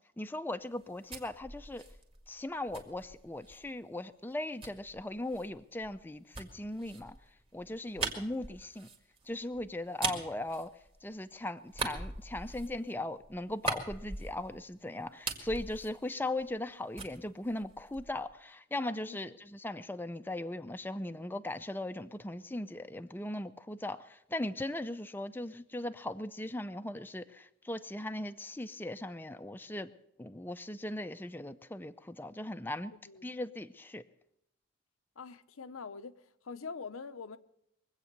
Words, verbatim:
你说我这个搏击吧，它就是起码我我我去我累着的时候，因为我有这样子一次经历嘛，我就是有一个目的性，就是会觉得啊，我要就是强强强身健体啊，能够保护自己啊，或者是怎样，所以就是会稍微觉得好一点，就不会那么枯燥。要么就是就是像你说的，你在游泳的时候，你能够感受到一种不同境界，也不用那么枯燥。但你真的就是说，就就在跑步机上面，或者是做其他那些器械上面，我是我是真的也是觉得特别枯燥，就很难逼着自己去。哎天哪，我就好像我们我们